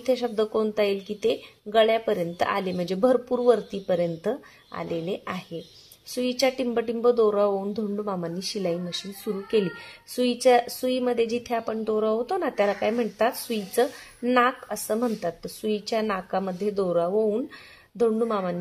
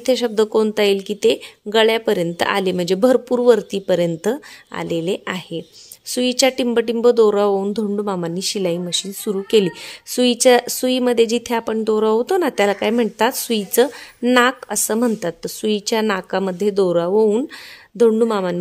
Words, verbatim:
इथे शब्द कोणता येईल की ते गळ्यापर्यंत आले, म्हणजे भरपूर वरतीपर्यंत आलेले आहे. सुईच्या टिंबटिंब दोरा ओवून धोंडूमामांनी शिलाई मशीन सुरू केली. सुईच्या सुईमध्ये जिथे आपण दोरा ओवतो ना त्याला काय म्हणतात, सुईचं नाक असं म्हणतात. तर सुईच्या नाकामध्ये दोरा ओवून धोंडूमामांनी